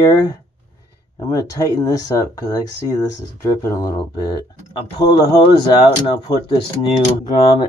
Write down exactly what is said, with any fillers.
here. I'm going to tighten this up because I see this is dripping a little bit. I'll pull the hose out and I'll put this new grommet